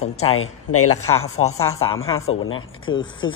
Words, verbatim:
สนใจในราคา Forza สามห้าศูนย์นะคือคือ